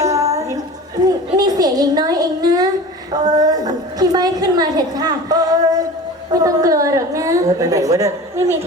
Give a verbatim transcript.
นี่เสียงอีกน้อยเองนะพี่ใบขึ้นมาเถิดค่ะไม่ต้องกลัวหรอกนะไปไหนวะเนี่ยไม่มี